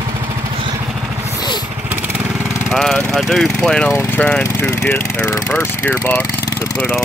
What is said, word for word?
I, I do plan on trying to get a reverse gearbox to put on